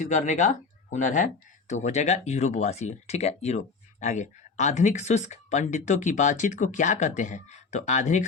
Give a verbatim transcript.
करने का हुनर है तो हो जाएगा यूरोपवासी। ठीक है, यूरोप। आगे, आधुनिक शुष्क पंडितों की बातचीत को क्या कहते हैं? तो आधुनिक